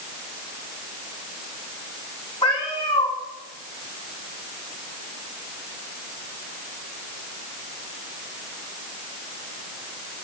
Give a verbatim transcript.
(no speech)